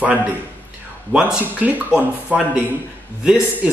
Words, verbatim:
funding. Once you click on funding, this is